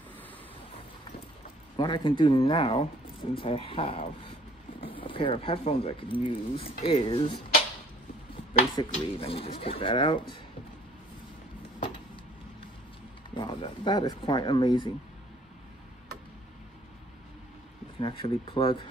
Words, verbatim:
What I can do now, since I have a pair of headphones I could use, is basically, let me just take that out. Wow, that, that is quite amazing. You can actually plug